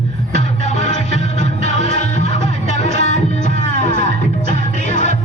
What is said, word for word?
(no speech)